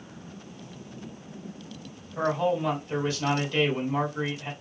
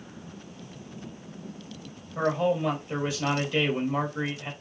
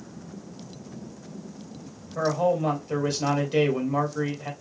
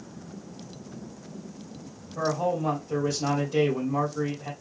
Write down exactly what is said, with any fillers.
For a whole month, there was not a day when Marguerite had